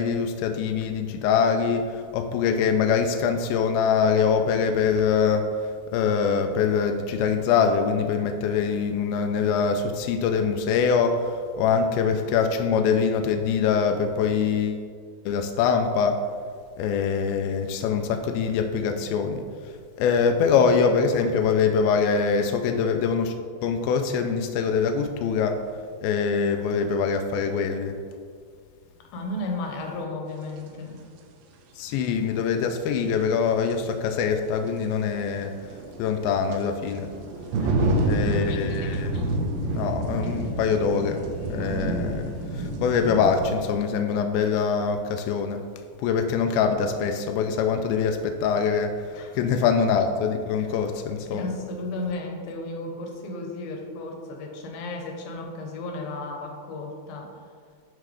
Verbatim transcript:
illustrativi digitali, oppure che magari scansiona le opere per, eh, per digitalizzarle, quindi per metterle in una, nella, sul sito del museo, o anche per crearci un modellino tre D da, per poi la stampa. Eh, ci sono un sacco di, di applicazioni. Eh, però io per esempio vorrei provare, so che dove, devono uscire concorsi al Ministero della Cultura e vorrei provare a fare quelli. Ah, non è male, a Roma ovviamente. Sì, mi dovrei trasferire, però io sto a Caserta, quindi non è lontano alla fine. E, no, un paio d'ore. E, vorrei provarci, insomma, mi sembra una bella occasione. Pure perché non capita spesso, poi chissà quanto devi aspettare che ne fanno un altro di concorso, insomma. Sì, assolutamente, con i concorsi così per forza, se ce n'è, se c'è un'occasione va, va colta.